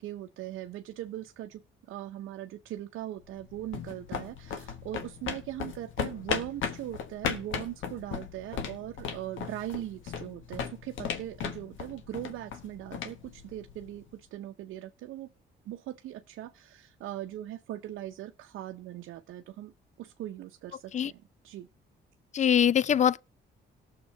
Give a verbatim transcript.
ये होते हैं वेजिटेबल्स का जो अ, हमारा जो छिलका होता है वो निकलता है। और उसमें क्या हम करते हैं, वर्म्स जो होता है वर्म्स को डालते हैं और ड्राई लीव्स जो होते हैं, सूखे पत्ते जो होते हैं वो ग्रो बैग्स में डालते हैं, कुछ देर के लिए कुछ दिनों के लिए रखते हैं और वो बहुत ही अच्छा अ, जो है फर्टिलाइज़र खाद बन जाता है, तो हम उसको यूज़ कर ओके। सकते हैं। जी। जी, देखिए बहुत